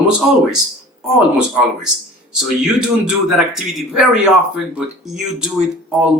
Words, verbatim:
Almost always. Almost always. So you don't do that activity very often, but you do it almost